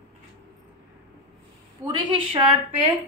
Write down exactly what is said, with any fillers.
पूरी ही शर्ट पे